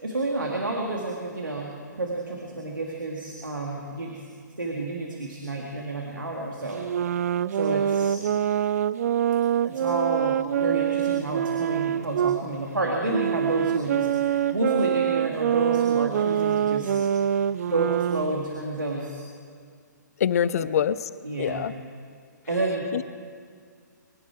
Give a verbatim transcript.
It's really not. And all of this, I think, you know, President Trump is going to give his um, State of the Union speech tonight in like an hour or so. So it's, it's all very interesting how it's coming, how it's all coming apart. And then we have those who are just woefully ignorant, or those who are choosing to just go with the flow in terms of ignorance is bliss. Yeah. yeah. And then